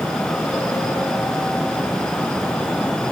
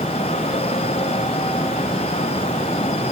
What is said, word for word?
(no speech)